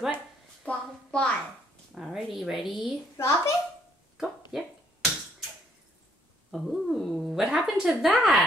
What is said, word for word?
What? Ball. Alrighty, ready? Drop it? Go, yeah. Oh, what happened to that?